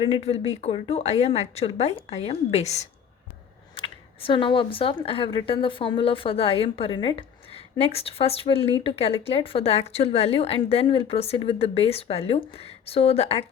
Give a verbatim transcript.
then it will be equal to Im actual by Im base. So now observe, I have written the formula for the Im per unit. Next, first we'll need to calculate for the actual value and then we'll proceed with the base value. So the actual